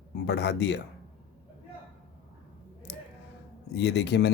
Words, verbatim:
बढ़ा दिया। ये देखिए मैंने